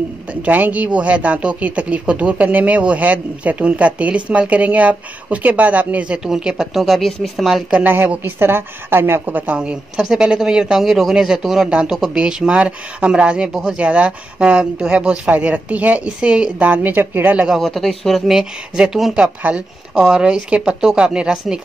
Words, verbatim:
जाएंगी वो है दांतों की तकलीफ को दूर करने में, वो है जैतून का तेल इस्तेमाल करेंगे आप। उसके बाद आपने जैतून के पत्तों का भी इसमें इस्तेमाल करना है, वो किस तरह आज मैं आपको बताऊंगी। सबसे पहले तो मैं ये बताऊंगी रोगन जैतून और दांतों को बेशुमार अमराज में बहुत ज़्यादा जो है बहुत फ़ायदे रखती है। इससे दांत में जब कीड़ा लगा हुआ था तो इस सूरत में जैतून का फल और इसके पत्तों का आपने रस निकाल